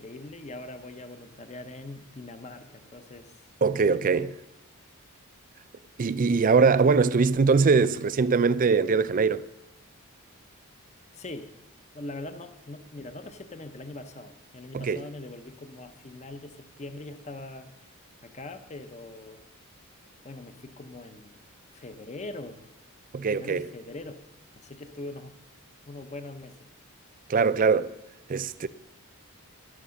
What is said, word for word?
y ahora voy a voluntariar en Dinamarca, entonces... Ok, ok. Y, y ahora, bueno, estuviste entonces recientemente en Río de Janeiro. Sí, la verdad no, no, mira, no recientemente, el año pasado. El año Ok, pasado me devolví como a final de septiembre, ya estaba acá, pero bueno, me fui como en febrero, ok, ok. finales de febrero, así que estuve unos, unos buenos meses. Claro, claro. Este,